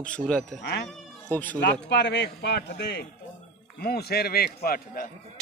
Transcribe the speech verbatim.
खूबसूरत है खूबसूरत पर वेख पाठ दे मुंह सिर वेख पाठ दा।